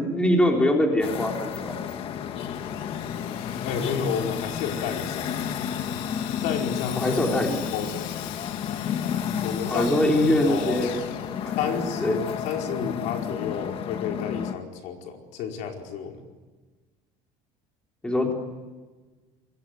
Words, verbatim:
利润不用被别人瓜分。没有，就是我我还是有代理商，代理商我还是有代理公司。我说音乐那些三十三十五趴左右会被代理商抽走，剩下才是我们。你说